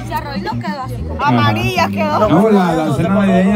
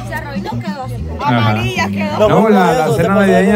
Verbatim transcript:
Arroz no quedó así como amarilla, quedó. No, la, la cena navideña.